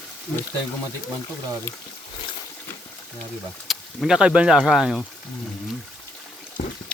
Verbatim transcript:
First time ko matikman to, grabe. Grabe ba? May kakaiba na sa ano. Mm-hmm.